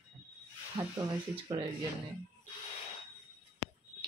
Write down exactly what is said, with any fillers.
এত মেসেজ করার জন্য।